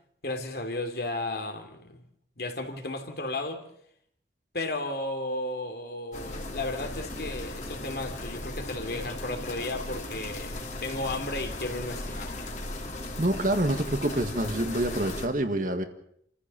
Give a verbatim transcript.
Gracias a Dios ya, ya está un poquito más controlado, pero la verdad es que estos temas pues, yo creo que te los voy a dejar para otro día porque tengo hambre y quiero irme a cenar. No, claro, no te preocupes, más, yo voy a aprovechar y voy a ver